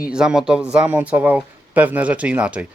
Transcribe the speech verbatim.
zamontował pewne rzeczy inaczej.